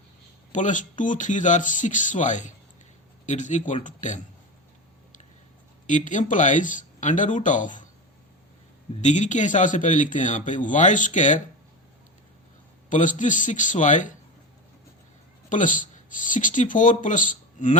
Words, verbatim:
plus two threes are six y. It is equal to ten. It implies under root of, degree के हिसाब से पहले लिखते हैं यहाँ पे, y square plus this six Y plus sixty four plus